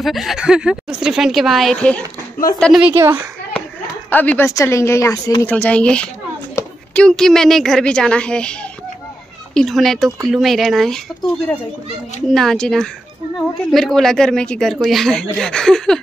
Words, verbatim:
दूसरी फ्रेंड के वहाँ आए थे, तन्वी के वहाँ। अभी बस चलेंगे, यहाँ से निकल जाएंगे क्योंकि मैंने घर भी जाना है। इन्होंने तो कुल्लू में ही रहना है। तो तू भी रह जाए कुल्लू में? ना जी ना, मेरे को बोला घर में कि घर को यहाँ